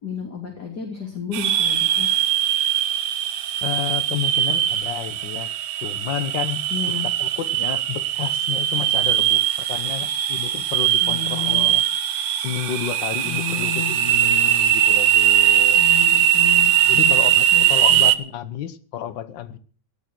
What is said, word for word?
minum obat aja bisa sembuh gitu ya dok ya? Uh, kemungkinan ada gitu ya. Cuman kan ya. Kita takutnya bekasnya itu masih ada Bu. Makanya ibu tuh perlu dikontrol hmm. seminggu dua kali ibu hmm. perlu ke sini gitu loh Bu. Hmm, gitu. Jadi kalau obat kalau obatnya habis, kalau obatnya habis